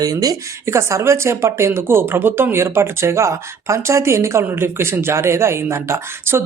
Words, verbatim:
జరిగింది. ఇక సర్వే చేపట్టేందుకు ప్రభుత్వం ఏర్పాట్లు చేయగా పంచాయతీ ఎన్నికల నోటిఫికేషన్ జారీ అయితే అయిందంట. సో